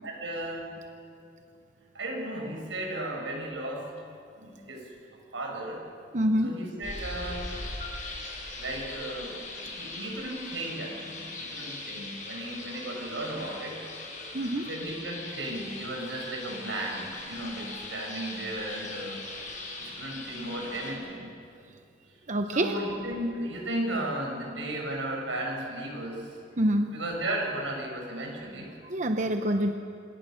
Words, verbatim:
And uh, I don't know. He said uh, when he lost his father, so he Mm-hmm. said uh, like uh, he, he couldn't think. Actually, he couldn't think when he when he got to learn about it. He said he couldn't think. He was just like a blank, you know, like standing there, and uh, he couldn't think about anything. So Okay. you think you think uh, the day when our parents leave us, Mm-hmm. because they are gonna leave us eventually. Yeah, they're going to